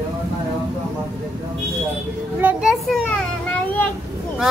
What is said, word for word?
Ledes na, na